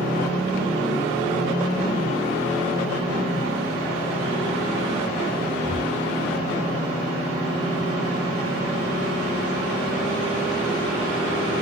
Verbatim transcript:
(no speech)